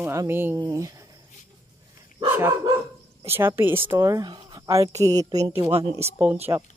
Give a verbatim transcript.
Ang aming shop, Shopee store, R K twenty-one Spawn Shop.